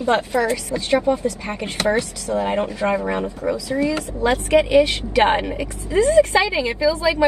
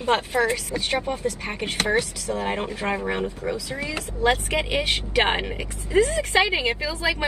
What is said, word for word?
But first, let's drop off this package first so that I don't drive around with groceries. Let's get ish done. This is exciting. It feels like my